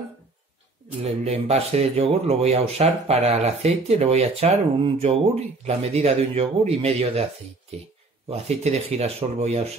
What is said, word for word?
el envase de yogur lo voy a usar para el aceite, le voy a echar un yogur, la medida de un yogur y medio de aceite. O aceite de girasol voy a usar.